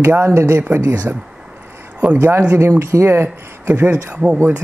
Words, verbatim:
ज्ञान दे दे पर ये सब, और ज्ञान की लिमिट ये है कि फिर आपको कोई